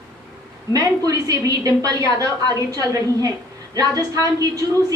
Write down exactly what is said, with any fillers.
मैनपुरी से भी डिंपल यादव आगे चल रही हैं। राजस्थान की चुरू